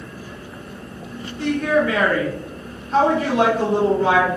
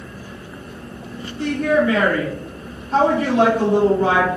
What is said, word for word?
See here, Mary. How would you like a little ride